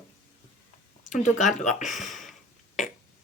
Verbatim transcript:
Und du gerade war.